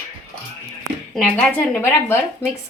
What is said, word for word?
ને ગાજરને બરાબર મિક્સ